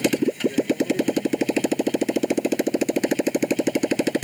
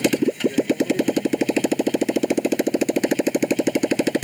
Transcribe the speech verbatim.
(no speech)